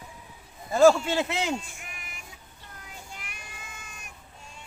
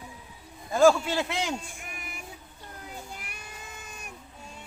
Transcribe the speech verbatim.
Hello, Philippines!